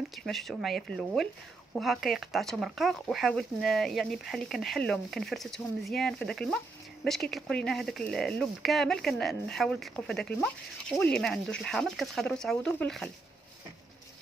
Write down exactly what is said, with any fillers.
كيف ما شفتوا معايا في الاول، وهكا قطعتهم رقاق وحاولت يعني بحال اللي كنحلهم كنفرتتهم مزيان في داك الماء باش كيطلقوا لينا هذاك اللب كامل. كنحاول نطلقوا في هذاك الماء، واللي ما عندوش الحامض كتقدروا تعوضوه بالخل.